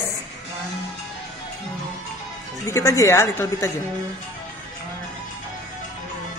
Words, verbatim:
Sedikit aja ya, little bit aja.